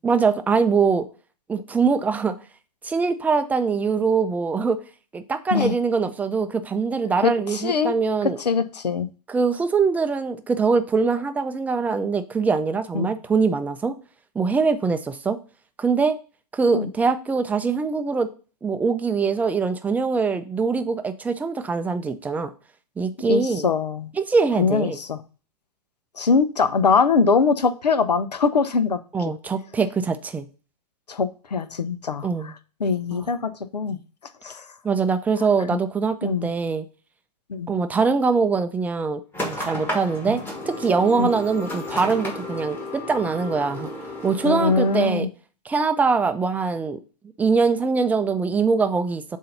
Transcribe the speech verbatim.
맞아. 그 아니 뭐 음 부모가 친일파였다는 이유로 뭐 이 깎아내리는 건 없어도 그 반대로 나라를 위해서 그치. 했다면 그치, 그치. 그 후손들은 그 덕을 볼 만하다고 생각을 하는데 그게 아니라 음. 정말 돈이 많아서 뭐 해외 보냈었어. 근데 그 음. 대학교 다시 한국으로 뭐 오기 위해서 이런 전형을 노리고 애초에 처음부터 가는 사람들 있잖아. 이게 있어. 해지해야 분명히 돼. 있어. 진짜 나는 너무 적폐가 많다고 생각해. 어 적폐 그 자체. 적폐야 진짜. 어. 네 이래 아. 가지고 맞아. 나 그래서 나도 고등학교 음. 때 어 음. 뭐 다른 과목은 그냥 잘 못하는데 특히 영어 음. 하나는 무슨 발음부터 그냥 끝장나는 거야. 뭐 초등학교 때 음. 캐나다 뭐 한 이 년 삼 년 정도 뭐 이모가 거기 있었